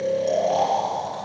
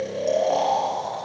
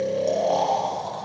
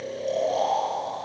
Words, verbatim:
(no speech)